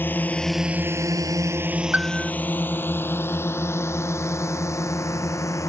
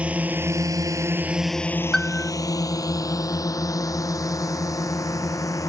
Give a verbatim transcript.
(no speech)